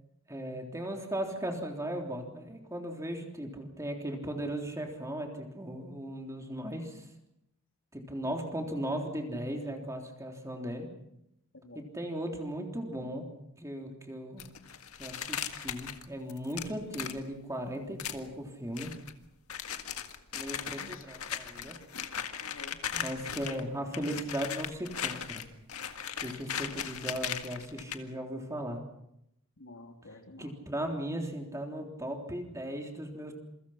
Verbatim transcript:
É, tem umas classificações lá, eu boto, né? E quando eu vejo, tipo, tem aquele Poderoso Chefão, é tipo um dos mais. Tipo, nove ponto nove de dez é a classificação dele. E tem outro muito bom que eu, que eu assisti. É muito antigo, é de quarenta e pouco o filme. Mas que é A Felicidade Não Se Compra. Que você já, já assistiu, já ouviu falar. Não, que pra mim, assim, tá no top dez dos meus